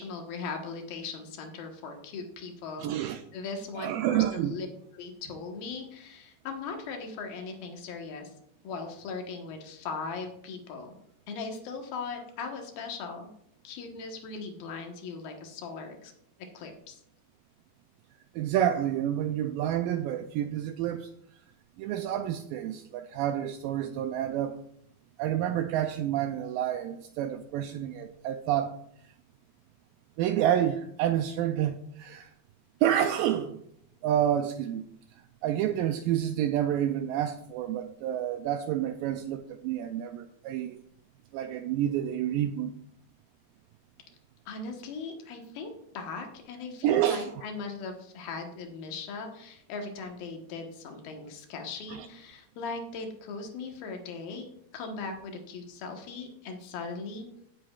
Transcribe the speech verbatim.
rehabilitation center for cute people. This one person literally told me, I'm not ready for anything serious, while flirting with five people. And I still thought I was special. Cuteness really blinds you like a solar ex- eclipse. Exactly, and when you're blinded by the cuteness eclipse, you miss obvious things, like how their stories don't add up. I remember catching mine in a lie, and instead of questioning it, I thought maybe I I misheard them. uh, excuse me. I gave them excuses they never even asked for, but uh, that's when my friends looked at me. I never, I like I needed a reboot. Honestly, I think back and I feel like I must have had amnesia every time they did something sketchy. Like they'd ghost me for a day, come back with a cute selfie, and suddenly